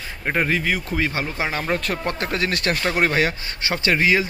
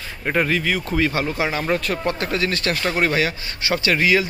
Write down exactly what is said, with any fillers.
এটা রিভিউ খুবই ভালো, কারণ আমরা হচ্ছে প্রত্যেকটা জিনিস চেষ্টা করি ভাইয়া সবচেয়ে রিয়েল